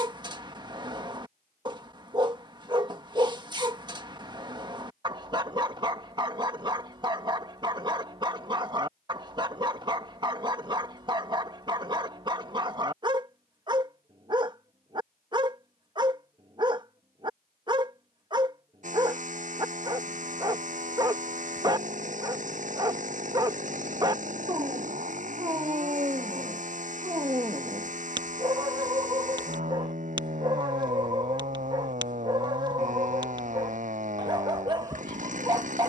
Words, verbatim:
(no speech)